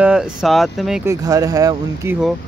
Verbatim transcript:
साथ में कोई घर है उनकी हो